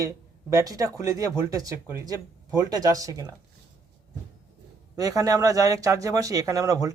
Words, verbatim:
ব্যাটারিটা খুলে দিয়ে ভোল্টেজ চেক করি যে ভোল্টেজ আসছে কিনা। তো এখানে আমরা ডাইরেক্ট চার্জে বসি, এখানে আমরা ভোল্টেজ